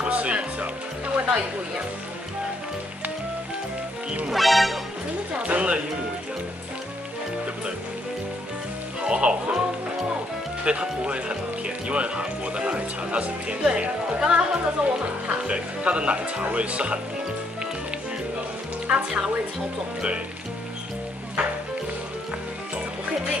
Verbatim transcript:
我试一下。那味道一不一样？一模一样。真的假的？真的，一模一样，对不对？好好喝。对，它不会很甜，因为韩国的奶茶它是偏甜。对，我刚刚喝的时候我很怕。对，它的奶茶味是很浓郁的。它茶味超重。对。我可以自己